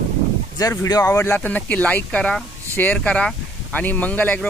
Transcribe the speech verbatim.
जर व्हिडिओ आवडला तर नक्की लाईक करा, शेअर करा आणि मंगल ॲग्रो